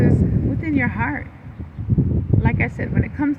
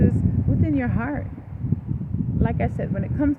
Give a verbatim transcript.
within your heart. Like I said, when it comes